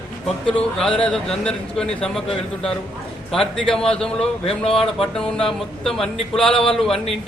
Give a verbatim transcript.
భక్తులు రాజరాజ సందర్శించుకొని సమ్మక్క వెళ్తుంటారు. కార్తీక మాసంలో వేములవాడ పట్టణం ఉన్న మొత్తం అన్ని కులాల వాళ్ళు అన్ని